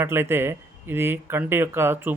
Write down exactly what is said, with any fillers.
అట్లయితే ఇది కంటి యొక్క చూపు